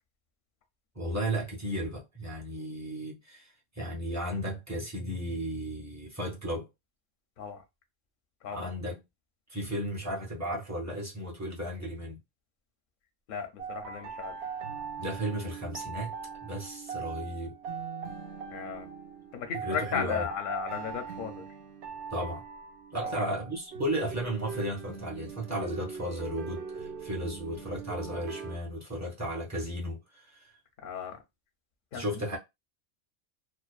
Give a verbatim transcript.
والله لا كتير بقى يعني. يعني عندك يا سيدي فايت كلاب. طبعا. طبعا. عندك في فيلم مش عارف هتبقى عارفه ولا لأ، اسمه اتناشر انجري مان. لا بصراحة ده مش عارف. ده فيلم في الخمسينات بس رهيب. آه. طب اكيد فكرته اتفرجت على حلوة أوي. على على ذا جاد فاذر. طبعا اتفرجت طبعا. على، بص كل الافلام المافيا دي انا اتفرجت عليها. اتفرجت على ذا جاد فازر وجود فيلز، واتفرجت على ذا ايرش مان، واتفرجت على كازينو. اه. شفت كان الحاجات